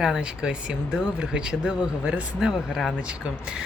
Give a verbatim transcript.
Раночку, всім доброго, чудового, вересневого раночку.